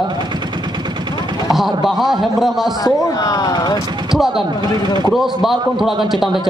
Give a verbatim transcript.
আর বাহা হেমব্রামা sort थोड़ा गान cross bar को थोड़ा गान चेतान